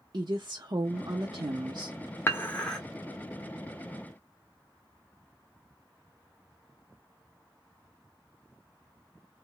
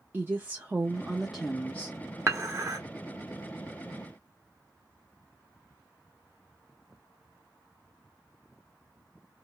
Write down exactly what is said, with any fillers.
Edith's Home on the Thames.